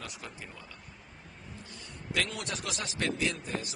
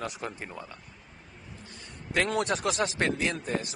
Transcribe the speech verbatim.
continuada. Tengo muchas cosas pendientes